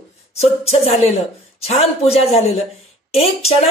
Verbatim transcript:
स्वच्छ झालेलं, छान पूजा झालेलं, एक क्षणा